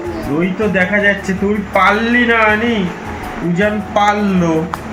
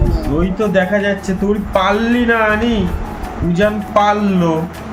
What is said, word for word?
ওই তো দেখা যাচ্ছে, তুই পারলি না আনি, উজান পারলো।